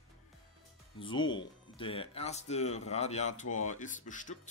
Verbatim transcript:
So, der erste Radiator ist bestückt.